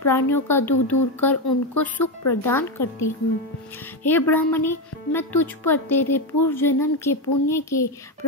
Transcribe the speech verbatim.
प्राणियों का दुख दूर कर उनको सुख प्रदान करती हूँ। हे ब्राह्मणी, मैं तुझ पर तेरे पूर्व जन्म के पुण्य के